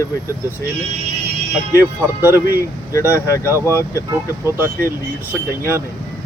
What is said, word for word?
ਵਿੱਚ ਦੱਸੇ ਨੇ। ਅੱਗੇ ਫਰਦਰ ਵੀ ਜਿਹੜਾ ਹੈਗਾ ਵਾ ਕਿੱਥੋਂ ਕਿੱਥੋਂ ਤੱਕ ਇਹ ਲੀਡਸ ਗਈਆਂ ਨੇ